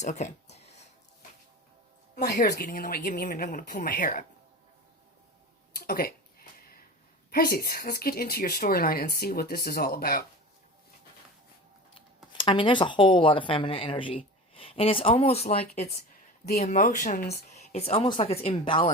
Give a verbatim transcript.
Okay. My hair is getting in the way. Give me a minute. I'm going to pull my hair up. Okay. Pisces, let's get into your storyline and see what this is all about. I mean, there's a whole lot of feminine energy. And it's almost like it's the emotions, it's almost like it's imbalanced.